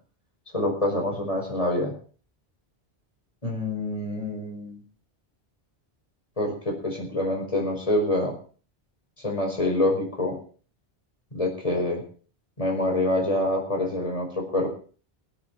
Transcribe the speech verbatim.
Solo pasamos una vez en la vida. Mm, porque pues simplemente no sé, o sea, se me hace ilógico de que me muera y vaya a aparecer en otro cuerpo.